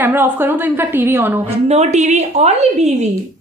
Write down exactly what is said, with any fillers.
Camera off करूं तो इनका टीवी ऑन हो। नो टीवी, ओनली बीवी।